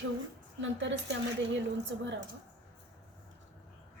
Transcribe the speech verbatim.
ठेवून नंतरच त्यामध्ये हे लोणचं भरावं.